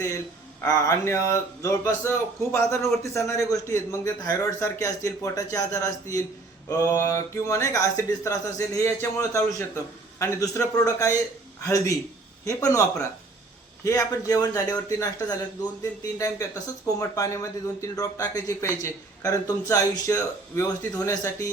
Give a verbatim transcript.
आणि जवळपास खूप आजारांवरती चालणाऱ्या गोष्टी आहेत. मग ते थायरॉइड सारखे असतील, पोटाचे आजार असतील किंवा नाही का ऍसिडिटीचा त्रास असेल, हे याच्यामुळे चालू शकतं. आणि दुसरं प्रोडक्ट आहे हळदी, हे पण वापरा. हे आपण जेवण झाल्यावरती, नाश्ता झाल्यावर दोन तीन तीन टाइम प्या. तसंच कोमट पाण्यामध्ये दोन तीन ड्रॉप टाकायचे, प्यायचे. कारण तुमचं आयुष्य व्यवस्थित होण्यासाठी